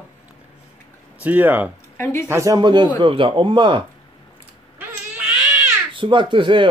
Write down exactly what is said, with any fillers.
지희야, 다시 한번 연습해보자. 엄마! 엄마! 수박 드세요.